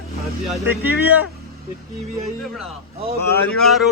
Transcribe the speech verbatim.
ਟਿੱਕੀ ਵੀ ਆ ਟਿੱਕੀ ਵੀ ਆ ਜੀ। ਵਾਹ ਜੀ ਵਾਹ।